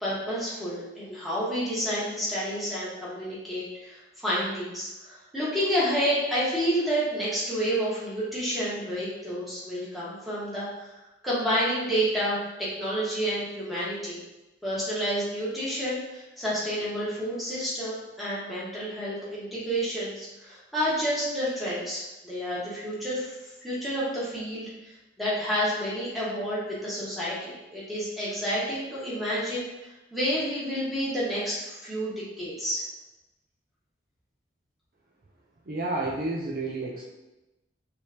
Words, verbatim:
purposeful in how we design the studies and communicate findings. Looking ahead, I feel that next wave of nutrition breakthroughs will come from the combining data, technology, and humanity. Personalized nutrition, sustainable food system, and mental health integrations are just the trends. They are the future future of the field that has many evolved with the society. It is exciting to imagine where we will be the next few decades. Yeah, it is really